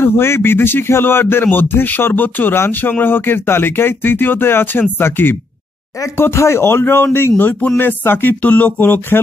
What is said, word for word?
হয়ে বিদেশি খেলোয়াড়দের মধ্যে সর্বোচ্চ রান সংগ্রাহকের তালিকায় তৃতীয়তে আছেন সাকিব। এক কথায় অলরাউন্ডিং নৈপুণ্যে সাকিব তুল্য কোনো খেলোয়াড়